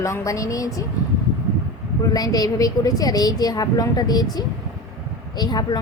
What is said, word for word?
Long বানিয়ে নিয়েছি, পুরো লাইনটা এইভাবেই করেছি। আর এই যে হাফ লংটা দিয়েছি, এই হাফ লং